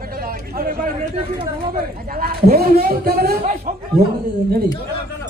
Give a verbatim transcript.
role roll camera ready